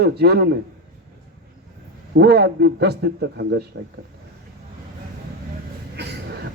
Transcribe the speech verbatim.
Jail में वो आदमी दस दिन तक हंगर स्ट्राइक करता।